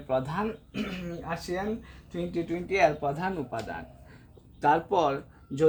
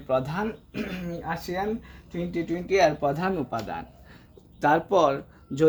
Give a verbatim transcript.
প্রধান ASEAN twenty twenty এর প্রধান উপাদান। তারপর